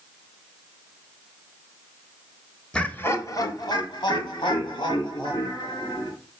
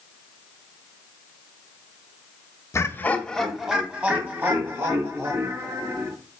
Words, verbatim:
(no speech)